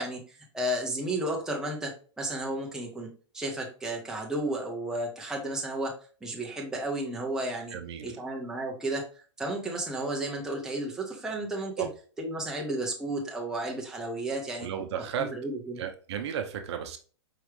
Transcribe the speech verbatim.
يعني آآ زميله أكتر ما أنت مثلًا هو ممكن يكون شايفك ك كعدو أو كحد مثلًا هو مش بيحب أوي إن هو يعني جميل. يتعامل معاه وكده، فممكن مثلًا لو هو زي ما أنت قُلت عيد الفطر، فعلًا أنت ممكن آه. تجيب مثلًا علبة بسكوت أو علبة حلويات يعني ولو مخصوص دخّلت للعيد وكده. ج جميلة الفكرة، بس